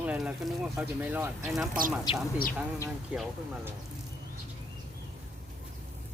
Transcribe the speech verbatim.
เลยเราก็นึกว่าเขาจะไม่รอดให้น้ำปลาหมักสามสี่ครั้งมันเขียวขึ้นมาเลย